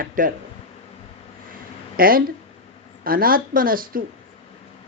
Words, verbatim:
factor. And anatmanastu,